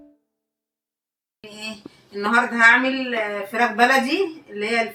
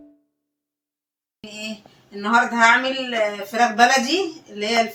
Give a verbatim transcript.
ايه النهارده هعمل فراخ بلدي اللي هي